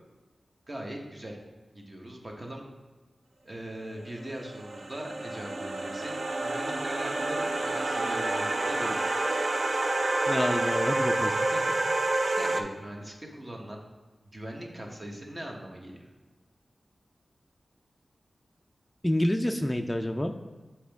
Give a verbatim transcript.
Gayet güzel gidiyoruz. Bakalım ee, bir diğer sorumuzda ne cevap vereceksin? Yönetimle alakalı Terbiye mühendislikte kullanılan güvenlik katsayısı ne anlama geliyor? İngilizcesi neydi acaba?